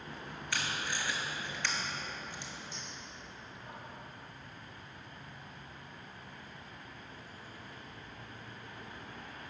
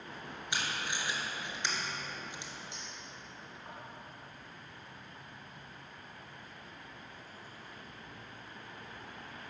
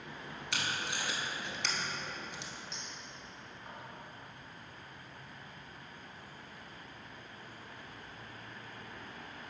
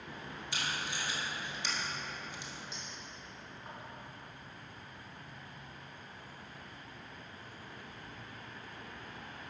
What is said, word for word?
(no speech)